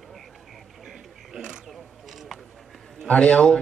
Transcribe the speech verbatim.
हाणे आऊं